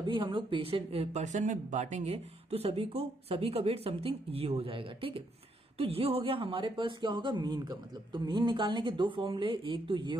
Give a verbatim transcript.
अभी हम लोग पेशेंट पर्सन में बांटेंगे तो सभी को सभी का वेट समथिंग ये हो जाएगा, ठीक है। तो ये हो गया हमारे पास क्या होगा मीन का मतलब। तो मीन निकालने के दो फॉर्मूले, एक तो ये